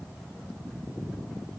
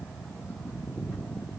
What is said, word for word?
(no speech)